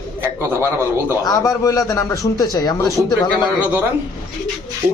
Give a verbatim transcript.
এক কথা বারবার বলতে পারবো, আবার বইলা দেন, আমরা শুনতে চাই, আমাদের শুনতে ভালো লাগে।